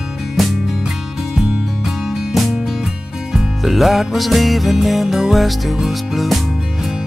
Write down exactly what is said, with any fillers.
The light was leaving in the west, it was blue.